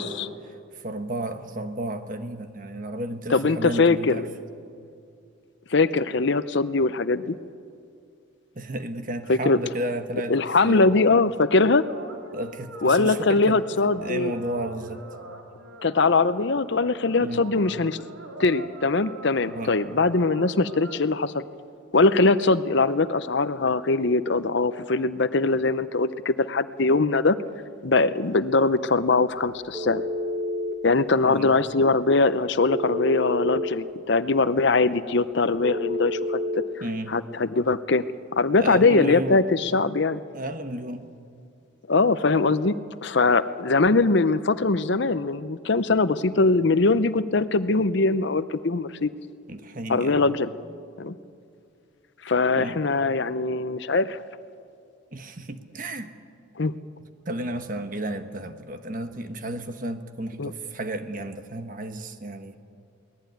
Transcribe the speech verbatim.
في أربعة في أربعة تقريبا، يعني العربية اللي بتلف طب انت حوالين فاكر تمنمية ألف. فاكر خليها تصدي والحاجات دي؟ اللي كانت فاكر حملة كده طلعت الحملة دي؟ اه فاكرها. كانت- بس وقال مش لك فاكر خليها كانت ايه تصدي، الموضوع بالظبط. كانت على العربيات، وقال لك خليها تصدي ومش هنشتري. تمام تمام. طيب بعد ما الناس ما اشترتش ايه اللي حصل؟ وقال لك خليها تصدي، العربيات اسعارها غليت اضعاف، وفضلت بقى تغلى زي ما انت قلت كده لحد يومنا ده، بقى اتضربت في اربعه وفي خمسه السعر. يعني انت النهارده لو عايز تجيب عربيه، مش هقول لك عربيه لاكجري، انت هتجيب عربيه عادي تويوتا، عربيه هيونداي، شوف هت هت- امم هتجيبها بكام؟ عربيات أقل عاديه اللي هي بتاعت مليون، الشعب يعني. أقل مليون. اه فاهم قصدي. فزمان الم- من فتره، مش زمان، من كام سنه بسيطه، المليون دي كنت اركب بيهم بي ام او اركب بيهم مرسيدس، ده حقيقي عربيه اه. لاكجري. فاهم؟ فاحنا يعني مش عارف. خلينا مثلا بعيد عن الذهب دلوقتي، انا دلوقتي مش عايز الفلوس دي تكون محطوطة في حاجة جامدة، فاهم؟ عايز يعني